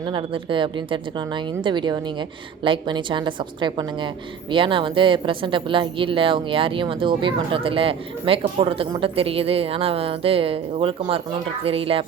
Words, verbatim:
என்ன நடந்திருக்கு அப்படின்னு தெரிஞ்சுக்கணும்னா இந்த வீடியோவை நீங்கள் லைக் பண்ணி சேனலை சப்ஸ்கிரைப் பண்ணுங்கள். வியானா வந்து ப்ரெசன்டபுளாக இல்லை, அவங்க யாரையும் வந்து ஒபே பண்ணுறதில்ல, மேக்கப் போடுறதுக்கு மட்டும் தெரியுது, ஆனால் வந்து ஒழுக்கமாக இருக்கணுன்றது தெரியல.